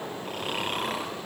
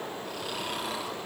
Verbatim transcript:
(no speech)